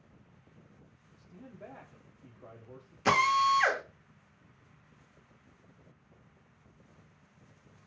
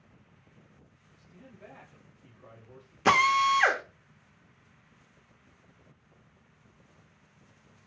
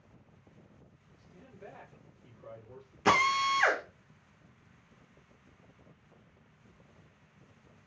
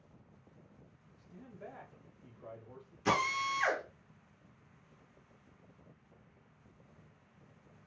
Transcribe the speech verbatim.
Stand back, he cried hoarsely.